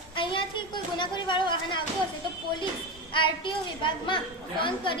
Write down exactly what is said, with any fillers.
અહીંયાથી કોઈ ગુનાખોરી વાળો વાહન આવતો હશે તો પોલીસ આરટીઓ વિભાગમાં ફોન કરી